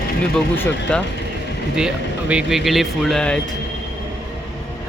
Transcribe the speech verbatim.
तुम्ही बघू शकता इथे वेगवेगळे फुलं आहेत.